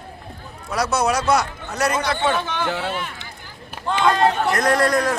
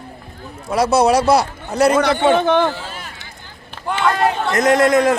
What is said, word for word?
ಒಳಗೆ ಬಾ ಒಳಗೆ ಬಾ ಅಲ್ಲೇ ರಿಂಗ್ ಕಟ್ ಮಾಡು ಇಲ್ಲ ಇಲ್ಲ ಇಲ್ಲ ಇಲ್ಲ